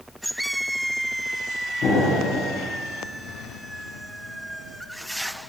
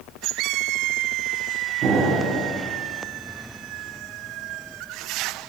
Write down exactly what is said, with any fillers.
(no speech)